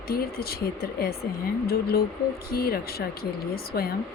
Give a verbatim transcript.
तीर्थ क्षेत्र ऐसे हैं जो लोगों की रक्षा के लिए स्वयं